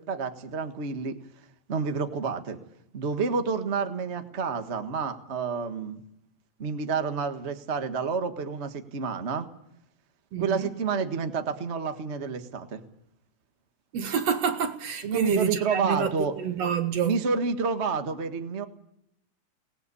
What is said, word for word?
Ragazzi, tranquilli, non vi preoccupate. Dovevo tornarmene a casa, ma ehm, mi invitarono a restare da loro per una settimana. Quella Mhm. settimana è diventata fino alla fine dell'estate. Quindi mi Quindi sono diciamo è arrivato il ritrovato, mi vantaggio. sono ritrovato per il mio